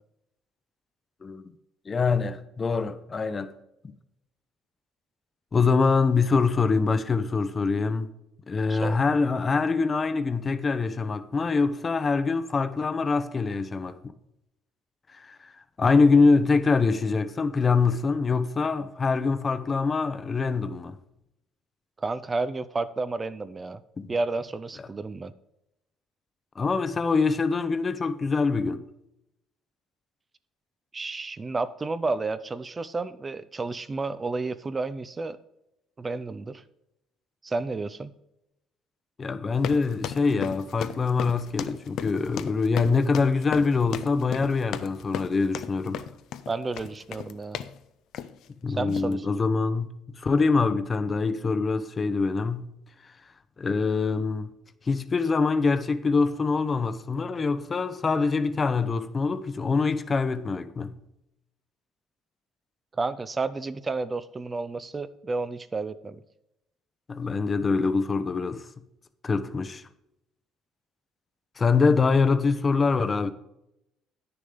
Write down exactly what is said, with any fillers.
Yani doğru. Aynen. O zaman bir soru sorayım, başka bir soru sorayım. Ee, Sor. her her gün aynı gün tekrar yaşamak mı yoksa her gün farklı ama rastgele yaşamak mı? Aynı günü tekrar yaşayacaksın, planlısın yoksa her gün farklı ama random mı? Kanka her gün farklı ama random ya. Bir yerden sonra sıkılırım ben. Ama mesela o yaşadığın günde çok güzel bir gün. Şimdi ne yaptığıma bağlı. Eğer çalışıyorsam ve çalışma olayı full aynıysa random'dır. Sen ne diyorsun? Ya bence şey ya farklı ama rastgele çünkü öbürü yani ne kadar güzel bile olsa bayar bir yerden sonra diye düşünüyorum. Ben de öyle düşünüyorum ya. Sen mi Hmm, o soruyorsun? zaman sorayım abi bir tane daha. İlk soru biraz şeydi benim. Ee, hiçbir zaman gerçek bir dostun olmaması mı yoksa sadece bir tane dostun olup hiç onu hiç kaybetmemek mi? Kanka sadece bir tane dostumun olması ve onu hiç kaybetmemek. Ya bence de öyle bu soruda biraz tırtmış. Sende daha yaratıcı sorular var abi.